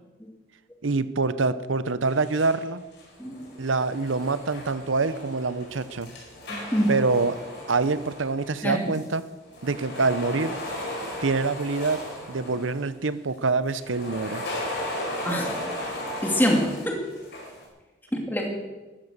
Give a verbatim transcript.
Y por, tra- por tratar de ayudarla, la, lo matan tanto a él como a la muchacha. Pero ahí el protagonista se da Claro. cuenta de que al morir tiene la habilidad de volver en el tiempo cada vez que él muere. Visión. Completo.